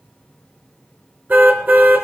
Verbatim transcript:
(no speech)